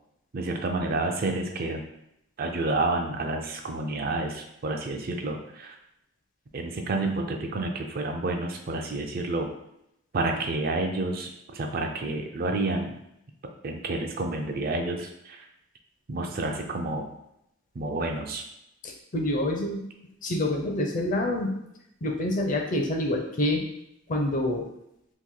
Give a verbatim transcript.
De cierta manera, seres que ayudaban a las comunidades, por así decirlo, en ese caso hipotético en el que fueran buenos, por así decirlo, ¿para qué a ellos, o sea, para qué lo harían? ¿En qué les convendría a ellos mostrarse como, como buenos? Pues yo a veces, si lo vemos de ese lado, yo pensaría que es al igual que cuando